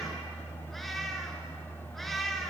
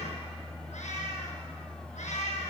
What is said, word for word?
(no speech)